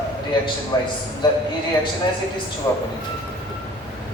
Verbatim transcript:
Reaction wise, he reaction age it is ठेवू आपण इथे.